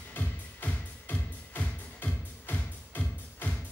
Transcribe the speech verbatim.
(no speech)